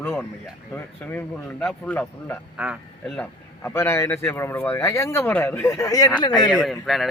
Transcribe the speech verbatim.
உண்மையா ஸ்விம்மிங் பூல்னா ஃபுல்லா ஃபுல்லா எல்லாம் அப்ப நாங்க என்ன செய்ய போறோம் எங்க போறாரு